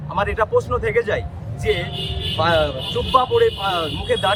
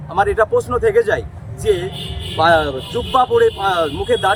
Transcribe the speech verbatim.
আমার এটা প্রশ্ন থেকে যায় যে জুব্বা পরে মুখে